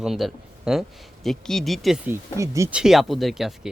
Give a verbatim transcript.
বন্ধুদের হ্যাঁ যে কি দিতেছি কি দিচ্ছি আপুদেরকে আজকে